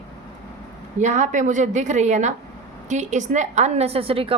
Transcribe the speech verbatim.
यहाँ पे मुझे दिख रही है ना कि इसने अननेसेसरी का